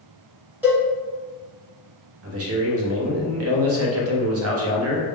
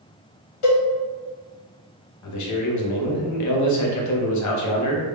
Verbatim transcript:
Uh, The charity was in England. Illness had kept him to his house yonder.